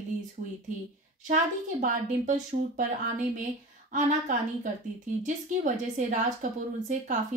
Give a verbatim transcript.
Release हुई थी। शादी के बाद डिम्पल शूट पर आने में आनाकानी करती थी, जिसकी वजह से राज कपूर उनसे काफी